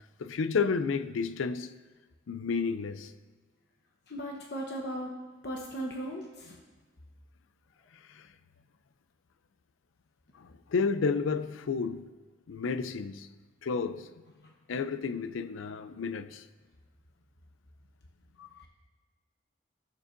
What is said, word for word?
The future will make distance meaningless. But what about personal drones? They'll deliver food, medicines, clothes, everything within uh, minutes.